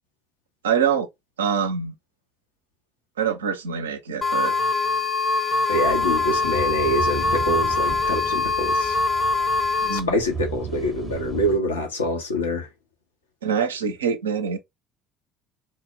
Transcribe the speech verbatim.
I don't, um, I don't personally make it, but... but yeah, I do just mayonnaise and pickles, like cut up some pickles. Mm. Spicy pickles make it even better. Maybe a little bit of hot sauce in there. And I actually hate mayonnaise.